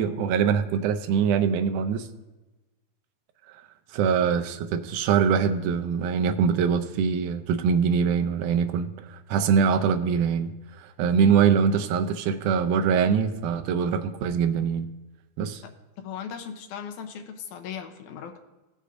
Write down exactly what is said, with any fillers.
وغالبا هتكون ثلاث سنين يعني بما اني مهندس. ف في الشهر الواحد يعني يكون بتقبض فيه تلتمية جنيه باين ولا يعني يكون، حاسس ان هي عطلة كبيرة يعني. مين واي لو انت اشتغلت في شركة بره يعني فتقبض رقم كويس جدا يعني. بس طب هو انت عشان تشتغل مثلا في شركة في السعودية او في الامارات